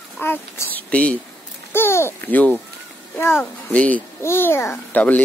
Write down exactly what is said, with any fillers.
H T T U V W